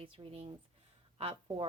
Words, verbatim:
readings uh, for